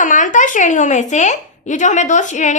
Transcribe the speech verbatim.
समांतर श्रेणियों में से ये जो हमें दो श्रेणी